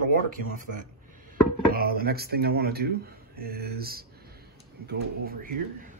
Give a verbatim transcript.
water came off that. Uh, the next thing I want to do is go over here